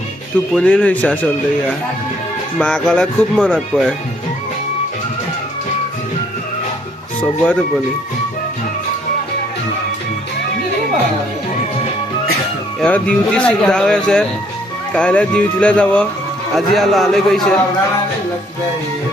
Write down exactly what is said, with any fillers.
টোপনি ধৰিছে আচলতে ইয়াৰ মাকলে খুব মনত পৰে চবৰে টোপনি এওঁ ডিউটি চিন্তা হৈ আছে কাইলৈ ডিউটিলৈ যাব আজি লৰালৰি কৰিছে